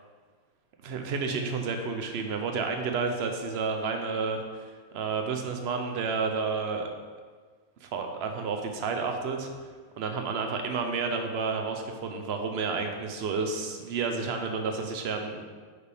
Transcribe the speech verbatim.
Finde ich ihn schon sehr cool geschrieben. Er wurde ja eingeleitet als dieser reine äh, Businessmann, der da einfach nur auf die Zeit achtet. Und dann hat man einfach immer mehr darüber herausgefunden, warum er eigentlich so ist, wie er sich handelt und dass er sich ja